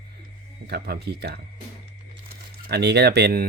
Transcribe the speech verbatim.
กับความถี่กลางอันนี้ก็จะเป็น